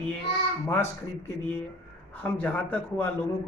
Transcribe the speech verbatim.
दिए, मास्क खरीद के दिए। हम जहाँ तक हुआ लोगों को